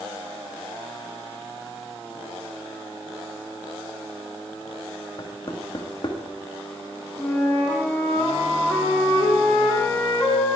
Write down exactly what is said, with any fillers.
(no speech)